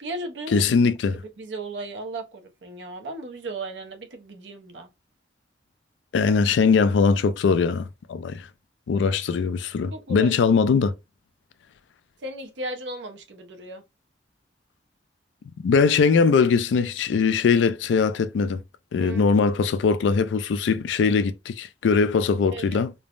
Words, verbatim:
Bir ara duymuştum Kesinlikle. bir vize olayı. Allah korusun ya. Ben bu vize olaylarına bir tık gıcığım da. E, Aynen Schengen falan çok zor ya. Vallahi. Uğraştırıyor bir sürü. Çok Ben hiç uğraştırıyor. almadım da. Senin ihtiyacın olmamış gibi duruyor. Ben Schengen bölgesine hiç e, şeyle seyahat etmedim. E, Hmm. Normal pasaportla hep hususi şeyle gittik. Görev Evet. pasaportuyla.